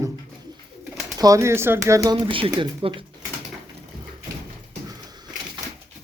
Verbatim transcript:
Tarihi eser gerdanlı bir şekerim. Bakın.